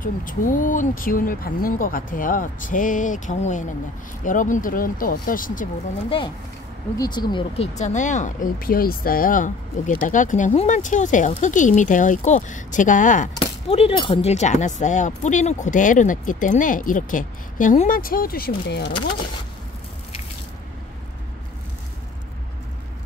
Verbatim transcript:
좀 좋은 기운을 받는 것 같아요. 제 경우에는요. 여러분들은 또 어떠신지 모르는데 여기 지금 이렇게 있잖아요. 여기 비어 있어요. 여기에다가 그냥 흙만 채우세요. 흙이 이미 되어 있고 제가 뿌리를 건들지 않았어요. 뿌리는 그대로 넣기 때문에 이렇게 그냥 흙만 채워주시면 돼요, 여러분.